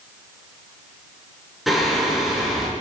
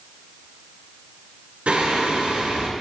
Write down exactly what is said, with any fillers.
(no speech)